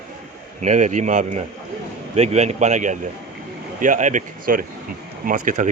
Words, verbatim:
Ne vereyim abime? Ve güvenlik bana geldi. Ya ebek sorry. Maske takayım.